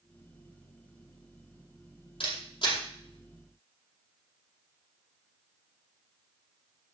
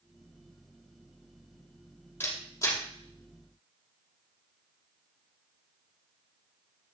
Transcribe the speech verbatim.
(no speech)